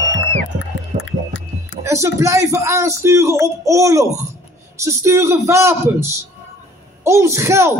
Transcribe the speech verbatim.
En ze blijven aansturen op oorlog. Ze sturen wapens. Ons geld.